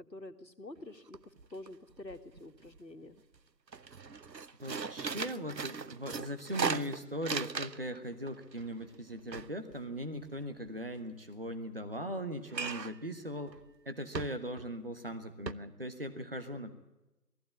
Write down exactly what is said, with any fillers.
которые ты смотришь и должен повторять эти упражнения. Вообще, вот за всю мою историю, сколько я ходил к каким-нибудь физиотерапевтам, мне никто никогда ничего не давал, ничего не записывал. Это все я должен был сам запоминать. То есть я прихожу на